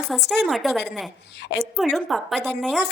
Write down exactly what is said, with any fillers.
First time ആട്ടോ വരുന്നേ. എപ്പോഴും പപ്പ തന്നെയാ